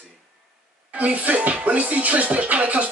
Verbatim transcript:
Me fit when they see Trish, they probably